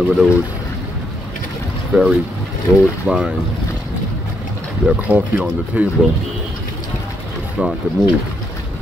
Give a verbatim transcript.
Some of those very rose vines, their coffee on the table, start to move.